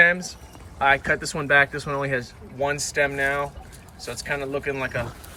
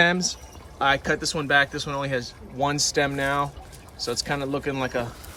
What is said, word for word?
stems. I cut this one back. This one only has one stem now, so it's kind of looking like a